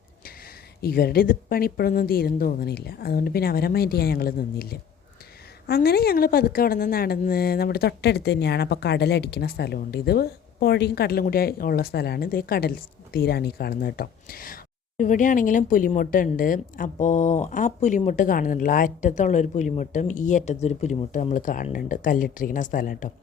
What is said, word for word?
ഇവരുടെ ഇത് പണി ഇപ്പോഴൊന്നും തീരും തോന്നണില്ല. അതുകൊണ്ട് പിന്നെ അവരെ മൈൻഡ് ചെയ്യാൻ ഞങ്ങൾ നിന്നില്ല. അങ്ങനെ ഞങ്ങൾ പതുക്കെ അവിടെ നിന്ന് നടന്ന് നമ്മുടെ തൊട്ടടുത്ത് തന്നെയാണ്. അപ്പോൾ കടലടിക്കുന്ന സ്ഥലമുണ്ട്. ഇത് പുഴയും കടലും കൂടി ഉള്ള സ്ഥലമാണ്. ഇത് കടൽ തീരാണ് ഈ കാണുന്നത് കേട്ടോ. ഇവിടെയാണെങ്കിലും പുലിമുട്ടുണ്ട്. അപ്പോൾ ആ പുലിമുട്ട് കാണുന്നുണ്ടല്ലോ, ആ അറ്റത്തുള്ളൊരു പുലിമുട്ടും ഈ അറ്റത്തൊരു പുലിമുട്ട് നമ്മൾ കാണുന്നുണ്ട്. കല്ലിട്ടിരിക്കുന്ന സ്ഥലം കേട്ടോ.